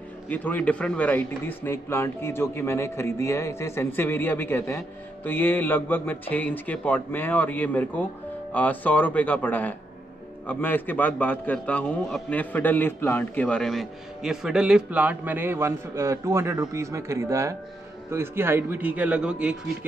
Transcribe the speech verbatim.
ये थोड़ी different variety थी स्नेक प्लांट की जो कि मैंने खरीदी है। इसे सेंसेवेरिया भी कहते हैं। तो ये लगभग मेरे छः इंच के पॉट में है और ये मेरे को सौ रुपये का पड़ा है। अब मैं इसके बाद बात करता हूँ अपने फिडल लीफ प्लांट के बारे में। ये फिडल लीफ प्लांट मैंने वन टू हंड्रेड रुपीज़ में ख़रीदा है। तो इसकी हाइट भी ठीक है, लगभग एक फीट के